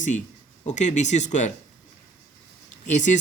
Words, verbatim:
C, okay, B C square, A C